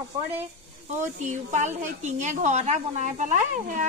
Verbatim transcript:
পৰে ও তিৰপাল সেই টিঙে ঘৰ এটা বনাই পেলাই